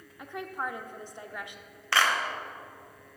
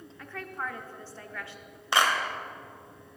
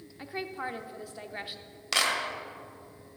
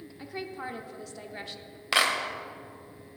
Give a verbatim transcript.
I crave pardon for this digression.